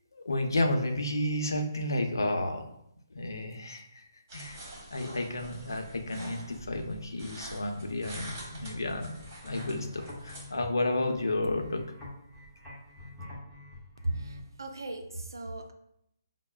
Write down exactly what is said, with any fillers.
Well, yeah, or maybe something like uh, eh, I, I can I, I can identify when he is so angry and maybe I, I will stop. And what about your dog? Okay, so